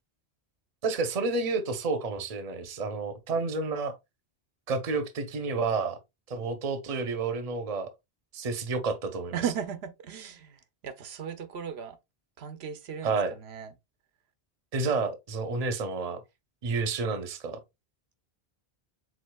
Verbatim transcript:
確かにそれで言うとそうかもしれないです。あの、単純な学力的には、多分弟よりは俺の方が成績良かったと思います。やっぱそういうところが関係してるんですはい。かね。え、じゃあ、そのお姉様は優秀なんですか？